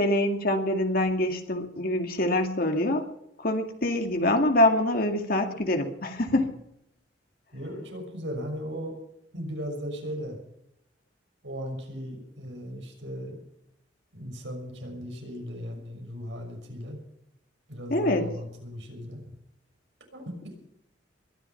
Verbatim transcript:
Meleğin çemberinden geçtim gibi bir şeyler söylüyor. Komik değil gibi ama ben buna öyle bir saat gülerim. Yok, çok güzel. Hani o biraz da şeyle o anki e, işte insanın kendi şeyiyle yani ruh haletiyle biraz daha Evet. bağlantılı bir şeydi.